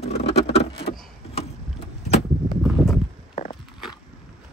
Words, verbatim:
(no speech)